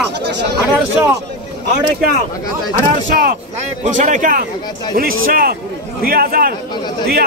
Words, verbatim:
আঠারোশো আড়াইকা আঠারোশো উনিশশো টাকা উনিশশো দুই হাজার দুই